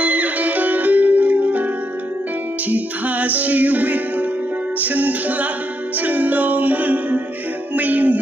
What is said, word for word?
ที่พาชีวิตฉันพลัดฉันลงไม่